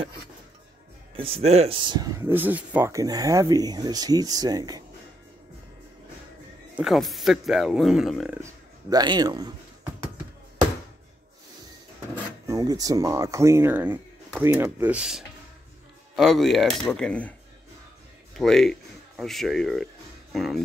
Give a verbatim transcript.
It's this. This is fucking heavy, this heat sink. Look how thick that aluminum is. Damn. And we'll get some uh, cleaner and clean up this ugly ass looking plate. I'll show you it when I'm